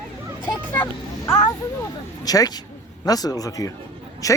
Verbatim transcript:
Çeksem ağzını uzatıyor. Çek. Nasıl uzatıyor? Çek.